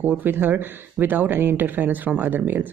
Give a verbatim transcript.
court with her without any interference from other males.